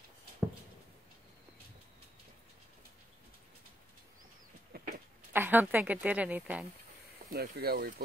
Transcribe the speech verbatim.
I don't think it did anything. I forgot where we put